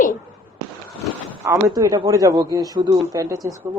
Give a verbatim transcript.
আমি তো এটা পরে যাবো, কি শুধু প্যান্টটা চেঞ্জ করবো।